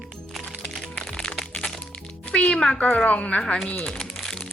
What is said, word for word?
ฟี่มาการองนะคะนี่